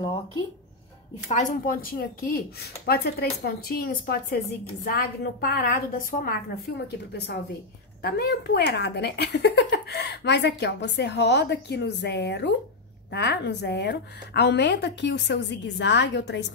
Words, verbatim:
Lock. E faz um pontinho aqui, pode ser três pontinhos, pode ser zigue-zague, no parado da sua máquina. Filma aqui pro pessoal ver. Tá meio empoeirada, né? Mas aqui, ó, você roda aqui no zero, tá? No zero. Aumenta aqui o seu zigue-zague ou três